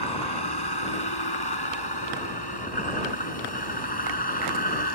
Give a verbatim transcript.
(no speech)